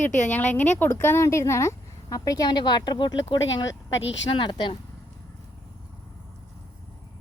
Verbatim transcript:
കിട്ടിയത് ഞങ്ങൾ എങ്ങനെയാണ് കൊടുക്കാന്ന് വേണ്ടിയിരുന്നാണ്. അപ്പോഴേക്കും അവൻ്റെ വാട്ടർ ബോട്ടിൽ കൂടെ ഞങ്ങൾ പരീക്ഷണം നടത്തുകയാണ്.